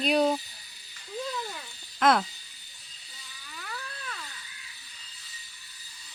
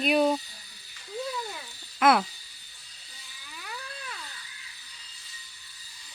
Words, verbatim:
you ah